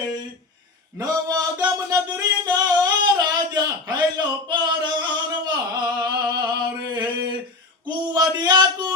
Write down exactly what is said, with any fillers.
નવા ગામ નગરીના રાજા હાયલો પરાણવારે કુવડિયા